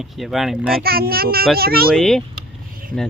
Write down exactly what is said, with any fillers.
પાણી નાખીને કચરી હોય ને